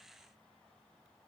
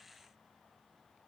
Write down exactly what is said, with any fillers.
(no speech)